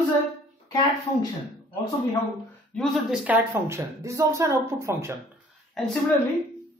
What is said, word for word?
Use cat function. Also we have used this cat function. This is also an output function. And similarly,